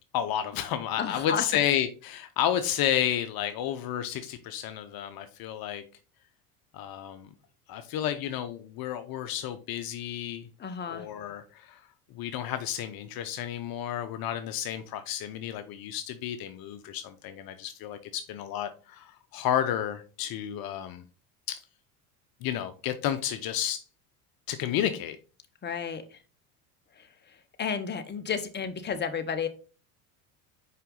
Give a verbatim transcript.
A lot of them. I A I would lot. say I would say, like, over sixty percent of them, I feel like, um I feel like, you know, we're we're so busy Uh-huh. or we don't have the same interests anymore. We're not in the same proximity like we used to be. They moved or something, and I just feel like it's been a lot harder to, um, you know, get them to just to communicate. Right. And and just and because everybody